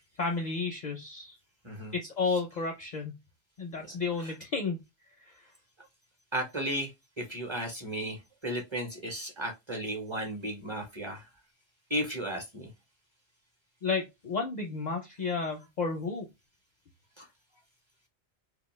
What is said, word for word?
family issues. Mhm. It's all corruption, and that's the only thing. Actually, if you ask me, Philippines is actually one big mafia. If you ask me, Like one big mafia for who?